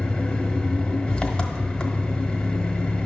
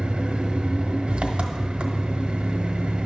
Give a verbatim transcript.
(no speech)